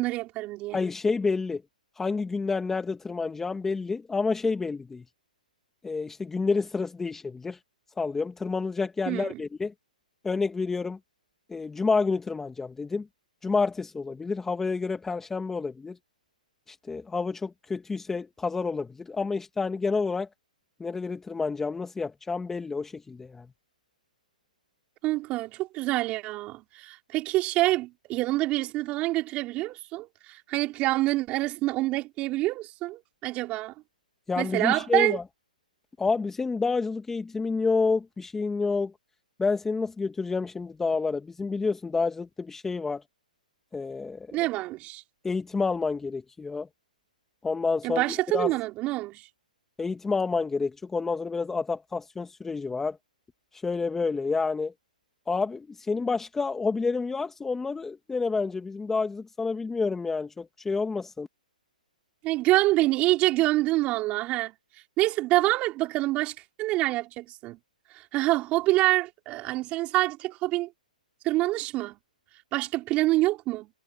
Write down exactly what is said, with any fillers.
Bunları yaparım diye. Hayır, şey belli. Hangi günler nerede tırmanacağım belli ama şey belli değil. Ee, işte günlerin sırası değişebilir. Sallıyorum. Tırmanılacak yerler hmm. belli. Örnek veriyorum. E, Cuma günü tırmanacağım dedim. Cumartesi olabilir. Havaya göre Perşembe olabilir. İşte hava çok kötüyse Pazar olabilir. Ama işte hani genel olarak nereleri tırmanacağım, nasıl yapacağım belli o şekilde yani. Kanka çok güzel ya. Peki şey yanında birisini falan götürebiliyor musun? Hani planların arasında onu da ekleyebiliyor musun acaba? Ya Mesela şey ben var. Abi senin dağcılık eğitimin yok, bir şeyin yok. Ben seni nasıl götüreceğim şimdi dağlara? Bizim biliyorsun dağcılıkta bir şey var. Ee, ne varmış? Eğitim alman gerekiyor. Ondan sonra e başlatalım biraz ona da ne olmuş? Eğitim alman gerekecek. Ondan sonra biraz adaptasyon süreci var. Şöyle böyle yani. Abi senin başka hobilerin varsa onları dene bence. Bizim dağcılık sana bilmiyorum yani. Çok şey olmasın. Ya göm beni. İyice gömdün vallahi. He. Neyse devam et bakalım. Başka neler yapacaksın? Ha, hobiler hani senin sadece tek hobin tırmanış mı? Başka planın yok mu?